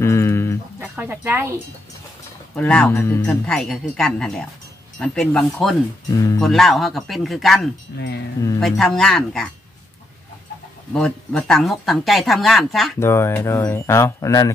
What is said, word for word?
อืมแต่เขาอยากได้คนลาวก็คือคนไทยก็คือกันนั่นแหละมันเป็นบางคนคนลาวเขาก็เป็นคือกันไปทำงานกะบ่บ่ตั้งมุกตั้งใจทำงานซะโดยโดยเอานั่น